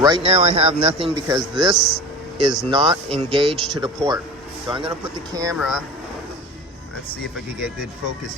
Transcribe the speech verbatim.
Right now I have nothing because this is not engaged to the port. So I'm gonna put the camera, let's see if I can get good focus